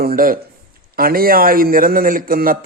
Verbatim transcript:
ഉണ്ട്. അണിയായി നിരന്നു നിൽക്കുന്ന